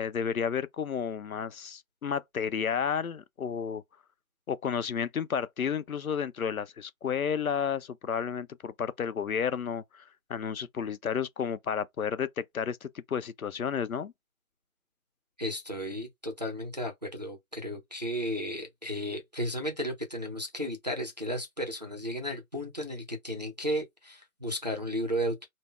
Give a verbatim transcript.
eh, debería haber como más material o, o conocimiento impartido incluso dentro de las escuelas o probablemente por parte del gobierno, anuncios publicitarios como para poder detectar este tipo de situaciones, ¿no? Estoy totalmente de acuerdo. Creo que eh, precisamente lo que tenemos que evitar es que las personas lleguen al punto en el que tienen que buscar un libro de